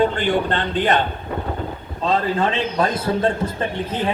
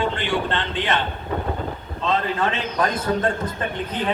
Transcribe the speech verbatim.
योगदान दिया और इन्होंने एक बड़ी सुंदर पुस्तक लिखी है।